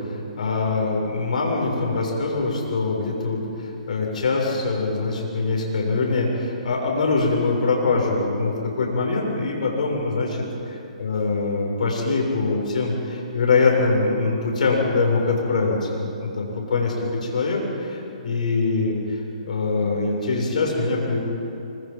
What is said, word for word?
А мама мне потом рассказывала, что где-то вот, э, час, э, значит, меня искали. Ну, вернее, а обнаружили мою пропажу, ну, в какой-то момент, и потом, значит, э, пошли по всем вероятным, м, путям, куда я мог отправиться. Ну, там по по несколько человек, и, э, через час меня при